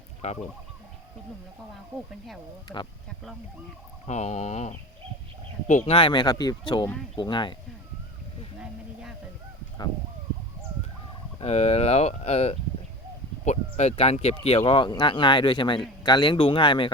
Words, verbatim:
ครับผมขุดหลุมแล้วก็วางปลูกเป็นแถวแบบชักล่องอย่างเงี้ยอ๋อปลูกง่ายไหมครับพี่ชมปลูกง่ายใช่ปลูกง่ายไม่ได้ยากเลยครับเออแล้วเออการเก็บเกี่ยวก็ง่ายด้วยใช่ไหมการเลี้ยงดูง่ายไหม